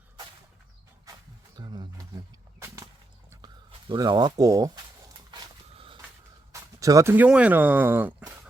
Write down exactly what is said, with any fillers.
노래 나왔고, 저 같은 경우에는